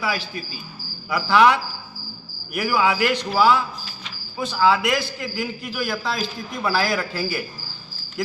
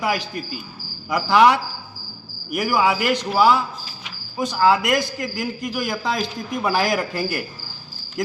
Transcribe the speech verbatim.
स्थिति अर्थात ये जो आदेश हुआ उस आदेश के दिन की जो यथा स्थिति बनाए रखेंगे।